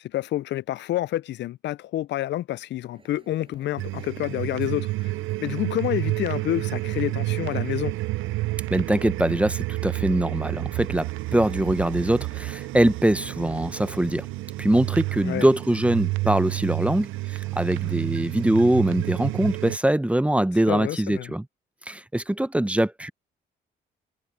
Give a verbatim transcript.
C'est pas faux, tu vois? Mais parfois, en fait, ils aiment pas trop parler la langue parce qu'ils ont un peu honte ou même un peu un peu peur des regards des autres. Mais du coup, comment éviter un peu que ça crée des tensions à la maison? Mais ne t'inquiète pas, déjà, c'est tout à fait normal. En fait, la peur du regard des autres, elle pèse souvent, hein, ça faut le dire. Puis montrer que Ouais, d'autres jeunes parlent aussi leur langue, avec des vidéos ou même des rencontres, ben, ça aide vraiment à c'est vrai, c'est dédramatiser, vrai. tu vois. Est-ce que toi, tu as déjà pu